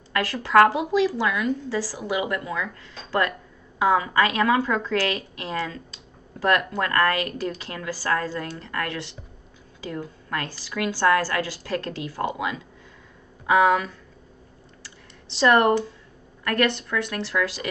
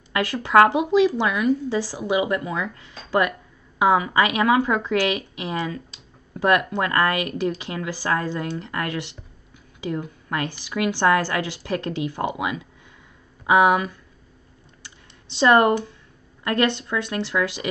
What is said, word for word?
I should probably learn this a little bit more, but um, I am on Procreate, and but when I do canvas sizing, I just do my screen size. I just pick a default one. Um, so I guess first things first